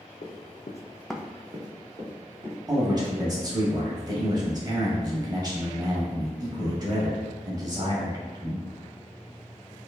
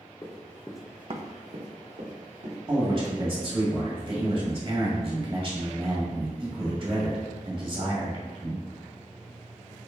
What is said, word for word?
Oliver took this as reward. The Englishman's errand in connection with a man whom he equally dreaded and desired.